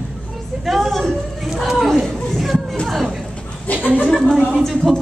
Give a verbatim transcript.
No! 이제 엄마 이제 좀